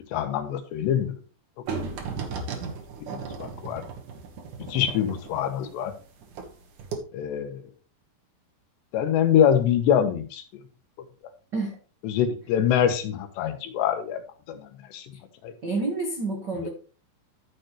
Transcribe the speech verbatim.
kötü anlamda söylemiyorum. Çok bir mutfak var. Müthiş bir mutfağınız var. Ee, senden biraz bilgi alayım istiyorum bu konuda. Özellikle Mersin Hatay civarı, yani Adana, Mersin, Hatay. Emin misin bu konuda?